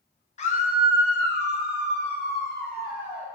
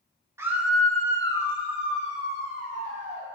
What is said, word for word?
(no speech)